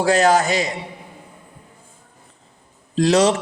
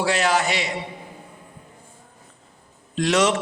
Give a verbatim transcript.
हो गया है। लोग